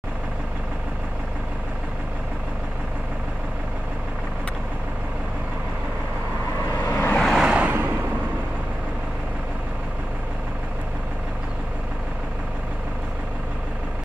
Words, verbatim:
(no speech)